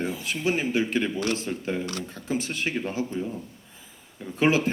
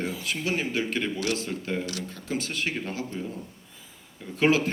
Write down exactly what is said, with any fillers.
신부님들끼리 모였을 때는 가끔 쓰시기도 하고요. 그걸로